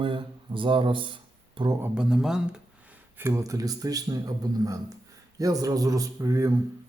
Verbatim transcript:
Ми зараз про абонемент, філателістичний абонемент. Я зразу розповім